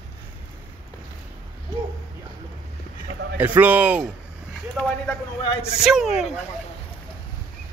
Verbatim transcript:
El flow.